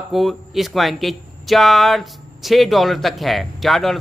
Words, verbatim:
आपको इस कॉइन के चार छः डॉलर तक है, चार डॉलर